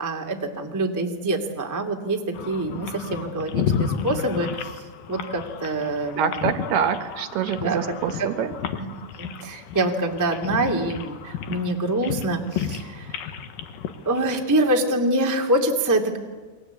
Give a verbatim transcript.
а, это там блюдо из детства, а вот есть такие не совсем экологичные способы. Вот как-то, Так, так, так. Что же это за да, как как способы? я вот когда одна и мне грустно, ой, первое, что мне хочется, это